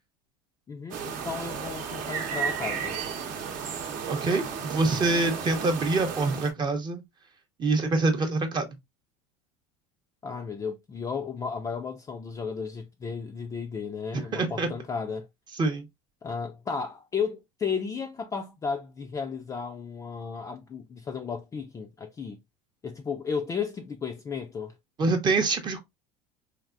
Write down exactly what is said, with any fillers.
Uhum. Então vamos tentar entrar na casa. Ok? Você tenta abrir a porta da casa e você percebe que ela tá trancada. Ah, meu Deus. Pior, o ma- a maior maldição dos jogadores de D de D e D, né? Uma porta trancada. Sim. Ah, tá. Eu teria capacidade de realizar uma. De fazer um lockpicking aqui? Esse, tipo, eu tenho esse tipo de conhecimento? Você tem esse tipo de.